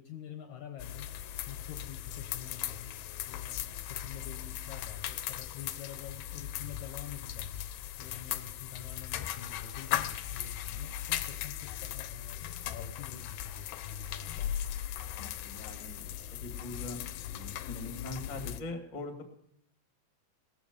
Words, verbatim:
Eğitimlerime ara verdim. Çünkü çok büyük bir taşınma yaşadım. Takımda belirlikler vardı. Fakat büyükler azaldıkları için de devam edeceğim. Benim yolculuğum tamamen düşünce bozuldu. Gerçekten çok daha altı bir şekilde. Burada ben sadece orada